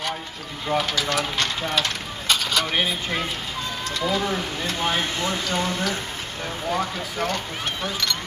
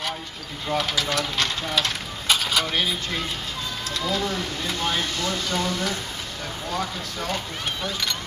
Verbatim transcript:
Lines can be dropped right onto the chassis without any change. The motor is an inline four cylinder. That block itself was the first